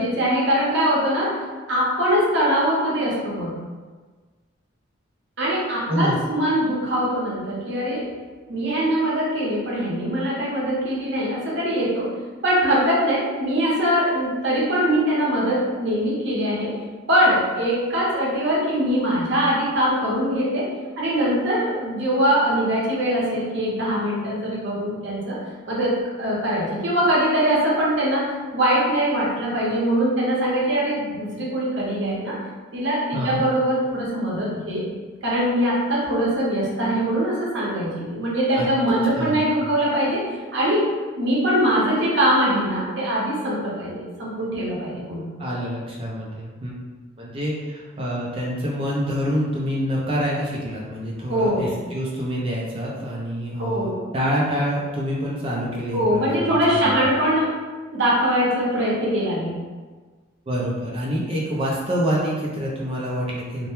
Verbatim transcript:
गरजेचे आहे, कारण काय होतं ना, आपणच तणावामध्ये असतो मग. आणि हो ना. आपलाच मन दुखावतो नंतर, की "अरे, मी ह्यांना मदत केली, पण ह्यांनी मला काही मदत केली नाही." असं तरी येतो. पण हरकत नाही. मी असं तरी पण मी त्यांना मदत नेहमी केली आहे. पण एकाच अटीवर, की मी माझ्या आधी काम करून घेते आणि नंतर जेव्हा निघायची वेळ असेल, की एक दहा मिनिटं तरी बघून त्यांचं मदत अ, करायची किंवा कधीतरी असं पण त्यांना वाईट नाही वाटलं पाहिजे म्हणून त्यांना सांगायचे, "अरे, दुसरी कोणी कलीग आहे ना, तिला हां. तिच्याबरोबर थोडंसं मदत घे. कारण मी आत्ता थोडंसं व्यस्त आहे." म्हणून असं सांगायची मी. म्हणजे त्यांचं मन पण अच्छा. नाही दुखावलं पाहिजे आणि मी पण माझं जे काम आहे ना, ते आधीच संपलं पाहिजे, संपवून ठेवलं पाहिजे म्हणून. आलं लक्षामध्ये. हं. म्हणजे अ, त्यांचं मन धरून तुम्ही नकारायला शिकलात. म्हणजे थोडं हो, एक्सक्यूज तुम्ही द्यायचात आणि अ, हो, टाळाटाळ तुम्ही पण चालू केली एक हो. म्हणजे प्रकारे थोडं त्याच्यामध्ये. शहाणपण दाखवायचा प्रयत्न केला मी. बरोबर आणि एक वास्तववादी चित्र तुम्हाला वाटलं की